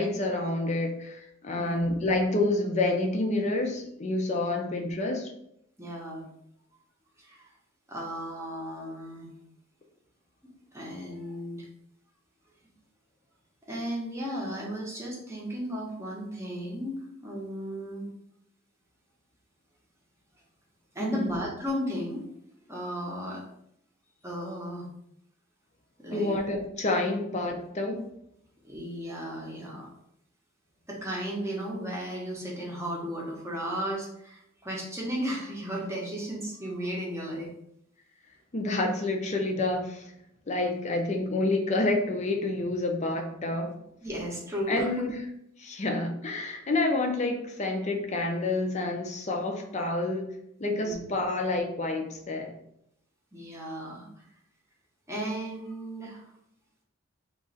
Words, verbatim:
lights around it, and like those vanity mirrors you saw on Pinterest. Yeah. Um, and and yeah, I was just thinking of one thing. Um, and the Hmm. bathroom thing. Uh, uh, You like want a giant bathtub? yeah, yeah. The kind, you know, where you sit in hot water for hours, questioning your decisions you made in your life. That's literally the, like, I think only correct way to use a bathtub. Yes, true. And yeah, and I want like scented candles and soft towel, like a spa like vibes there. Yeah. And